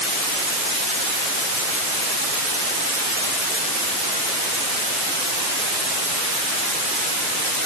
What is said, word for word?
(no speech)